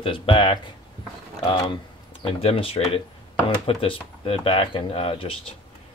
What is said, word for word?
this back um, and demonstrate it. I'm going to put this back and uh, just